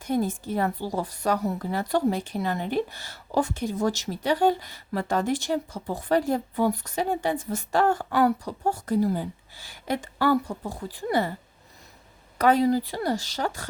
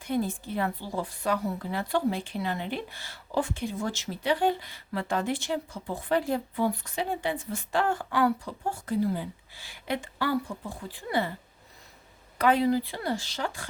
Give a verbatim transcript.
թեն իսկ իրանց ուղով սահուն գնացող մեքենաներին, ովքեր ոչ միտեղ էլ մտադիր չեն փոփոխվել եւ ոնց սկսել են տենց վստահ անփոփոխ գնում են։ Այդ անփոփոխությունը, կայունությունը շատ